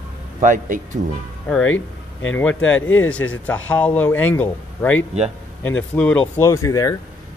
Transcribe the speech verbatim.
five eighty-two. All right. And what that is, is it's a hollow angle, right? Yeah. And the fluid will flow through there.